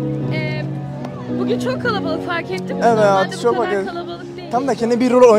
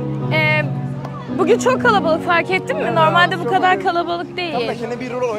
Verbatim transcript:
Ee, bugün çok kalabalık, fark ettin mi? Evet, normalde bu kadar kalabalık değil. Tam da kendi bir rol